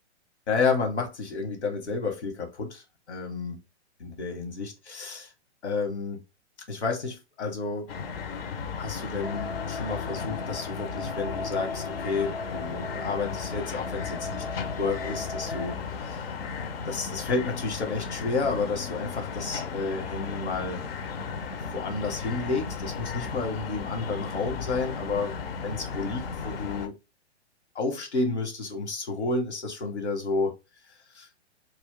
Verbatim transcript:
Ja, ja, man macht sich irgendwie damit selber viel kaputt, ähm, in der Hinsicht. Ähm, ich weiß nicht, also, hast du denn schon mal versucht, dass du wirklich, wenn du sagst: „Okay, du arbeitest jetzt, auch wenn's jetzt nicht Deep Work ist“, dass du das das fällt natürlich dann echt schwer, aber dass du einfach das, äh, Handy mal woanders hinlegst. Das muss nicht mal irgendwie im anderen Raum sein, aber wenn's wo liegt, wo du aufstehen müsstest, um's zu holen, ist das schon wieder so